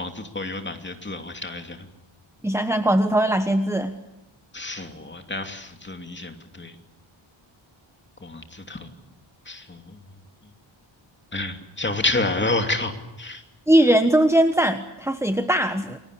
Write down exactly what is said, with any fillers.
广字头有哪些字？我想一想。你想想广字头有哪些字？斧，但斧字明显不对。广字头，斧，嗯，想不出来了，我靠。一人中间站，它是一个大字。